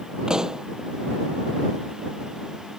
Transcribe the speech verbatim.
(no speech)